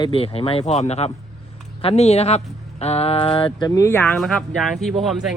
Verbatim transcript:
เบรกให้ไหมพร้อมนะครับคันนี้นะครับอ่าจะมียางนะครับยางที่พร้อมใส่